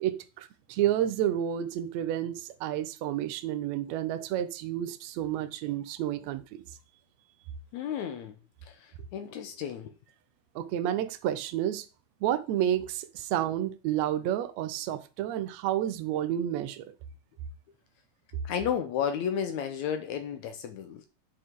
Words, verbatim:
It c- clears the roads and prevents ice formation in winter, and that's why it's used so much in snowy countries. Hmm. Interesting. Okay, my next question is, what makes sound louder or softer, and how is volume measured? I know volume is measured in decibels,